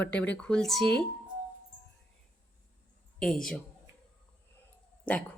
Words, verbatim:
টেবিলে খুলছি, এই যে দেখো